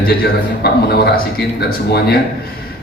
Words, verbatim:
jajarannya Pak Munawar Asikin dan semuanya